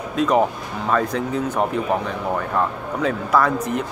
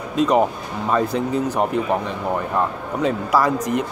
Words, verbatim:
呢個唔係聖經所標講嘅愛嚇。咁你唔單止